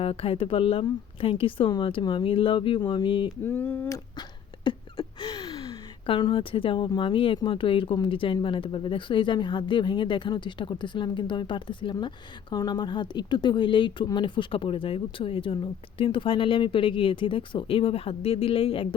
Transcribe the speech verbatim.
খাইতে পারলাম। Thank you so much মামি, লাভ ইউ মামি। কারণ হচ্ছে যে আমার মামি একমাত্র এইরকম ডিজাইন বানাতে পারবে। দেখছো এই যে আমি হাত দিয়ে ভেঙে দেখানোর চেষ্টা করতেছিলাম, কিন্তু আমি পারতেছিলাম না, কারণ আমার হাত একটুতে হইলেই মানে ফুসকা পড়ে যায়, বুঝছো, এই জন্য। কিন্তু ফাইনালি আমি পেরে গিয়েছি। দেখছো এইভাবে হাত দিয়ে দিলেই একদম